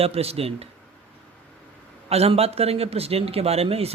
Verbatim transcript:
President. आज हम बात करेंगे प्रेसिडेंट के बारे में। इस